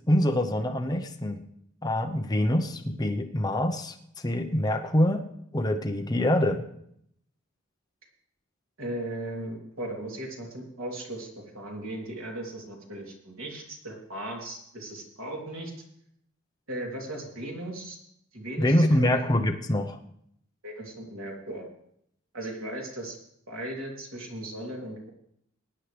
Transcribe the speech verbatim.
unserer Sonne am nächsten? A. Venus, B. Mars, C. Merkur oder D. die Erde? Ähm, boah, da muss ich jetzt nach dem Ausschlussverfahren gehen. Die Erde ist es natürlich nicht. Der Mars ist es auch nicht. Äh, was war es? Venus? Die Venus, Venus und Merkur gibt es noch. Venus und Merkur. Also ich weiß, dass beide zwischen Sonne und